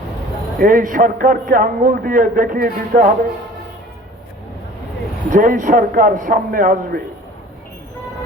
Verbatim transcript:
এই সরকারকে আঙ্গুল দিয়ে দেখিয়ে দিতে হবে যেই সরকার সামনে আসবে